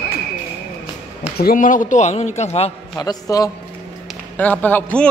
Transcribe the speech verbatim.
구경만 하고 또 안 오니까 가. 알았어. 내가 아빠 붕어